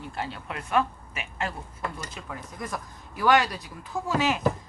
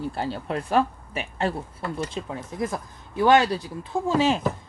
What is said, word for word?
그러니까요 벌써 네 아이고 손 놓칠 뻔했어요. 그래서 이 와이도 지금 토분에